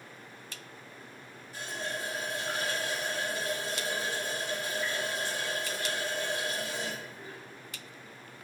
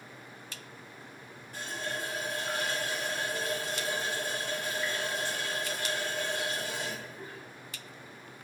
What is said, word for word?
(no speech)